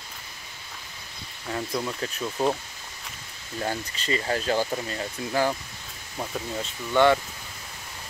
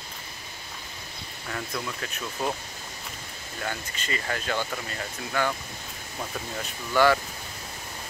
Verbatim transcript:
هانتوما كتشوفوا الا عندك شي حاجه غترميها تما ما ترميهاش في الارض،